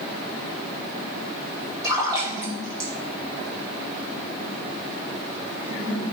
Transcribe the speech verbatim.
(no speech)